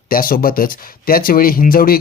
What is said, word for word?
त्यासोबतच त्याचवेळी हिंजवडी